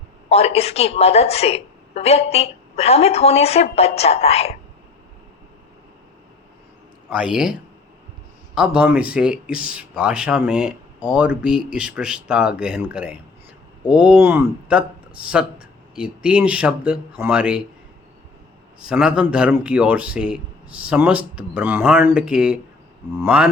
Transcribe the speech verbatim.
और इसकी मदद से व्यक्ति भ्रमित होने से बच जाता है। आइए अब हम इसे इस भाषा में और भी स्पष्टता गहन करें। ओम तत् सत, ये तीन शब्द हमारे सनातन धर्म की ओर से समस्त ब्रह्मांड के मान